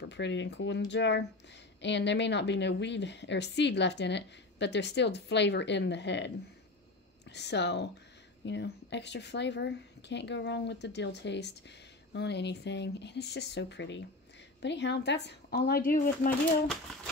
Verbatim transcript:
super pretty and cool in the jar. And there may not be no weed or seed left in it, but there's still flavor in the head. So, you know, extra flavor. Can't go wrong with the dill taste on anything. And it's just so pretty. But anyhow, that's all I do with my dill.